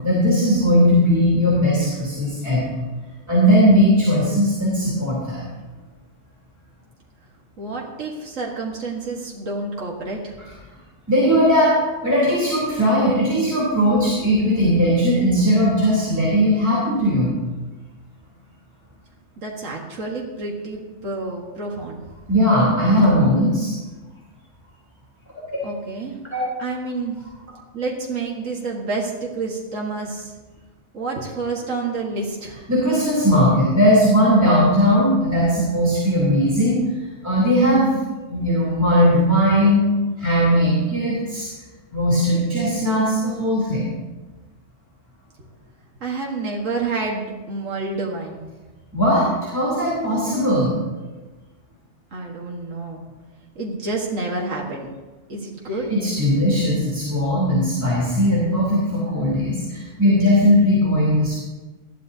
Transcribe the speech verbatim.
that this is going to be your best Christmas ever. And then make choices that support that. What if circumstances don't cooperate? Then you adapt, but at least you tried, at least you approached it with intention instead of just letting it happen to you. That's actually pretty pro- profound. Yeah, I have moments. Okay. I mean, let's make this the best Christmas. What's first on the list? The Christmas market. There's one downtown that's supposed to be amazing. Uh, they have, you know, mulled wine, handmade gifts, roasted chestnuts, the whole thing. I have never had mulled wine. What? How's that possible? I don't know. It just never happened. Is it good? It's delicious. It's warm and spicy and perfect for cold days. We're definitely going this